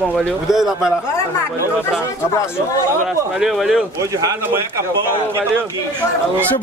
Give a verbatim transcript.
Bom, valeu. Cuida aí, vai lá. Bora, Magno. Um abraço. Um abraço. Valeu, valeu. Hoje rala, amanhã capão. Valeu.